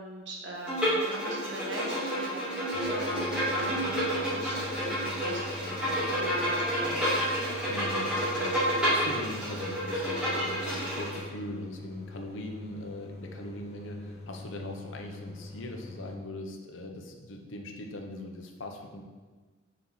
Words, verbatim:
Und, ähm, dann habe ich Hast du denn, äh, jetzt mal um dich fit zu fühlen und zum Kalorien äh, in der Kalorienmenge, hast du denn auch so eigentlich so 'n Ziel, dass du sagen würdest, äh, das d dem steht dann so das Fastfood